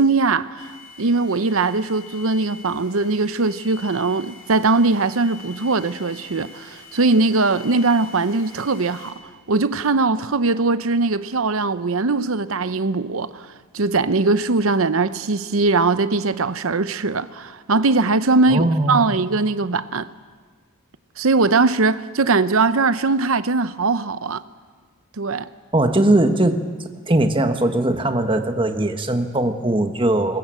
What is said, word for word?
讶，因为我一来的时候租的那个房子，那个社区可能在当地还算是不错的社区，所以那个那边的环境特别好。我就看到了特别多只那个漂亮五颜六色的大鹦鹉，就在那个树上在那儿栖息，然后在地下找食儿吃，然后地下还专门有放了一个那个碗，哦、所以我当时就感觉啊，这儿生态真的好好啊。对。哦，就是就听你这样说，就是他们的这个野生动物就